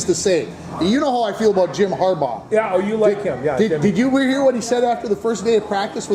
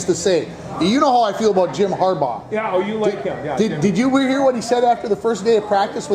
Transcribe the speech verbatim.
to say. You know how I feel about Jim Harbaugh. Yeah, oh, you like did, him. Yeah, did, did you hear what he said after the first day of practice with